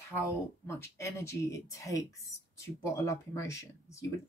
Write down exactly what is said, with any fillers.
how much energy it takes to bottle up emotions. You would